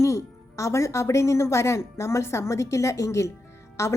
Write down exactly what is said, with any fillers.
ഇനി അവൾ അവിടെ നിന്നും വരാൻ നമ്മൾ സമ്മതിക്കില്ല എങ്കിൽ അവൾ